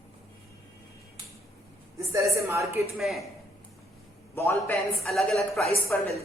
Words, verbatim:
जिस तरह से मार्केट में बॉल पेन्स अलग अलग प्राइस पर मिलते